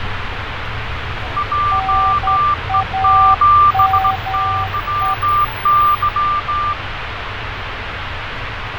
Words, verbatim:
(no speech)